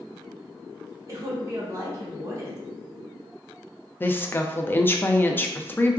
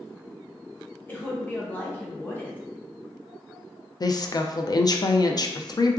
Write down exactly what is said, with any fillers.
It wouldn't be unlike him, would it? They scuffled inch by inch for three